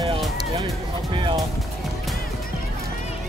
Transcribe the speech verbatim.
对啊，梁宇 OK 啊。